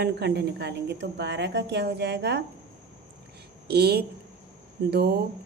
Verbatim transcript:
घनखंड निकालेंगे तो बारह का क्या हो जाएगा, एक दो